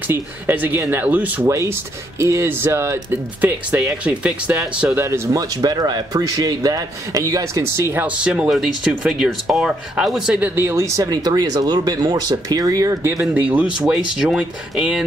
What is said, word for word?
as again, that loose waist is uh, fixed. They actually fixed that, so that is much better. I appreciate that, and you guys can see how similar these two figures are. I would say that the Elite seventy-three is a little bit more superior given the loose waist joint and